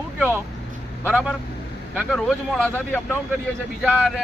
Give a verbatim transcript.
શું કહો બરાબર, કારણ કે રોજ મોડાસાથી અપડાઉન કરીએ છીએ બીજા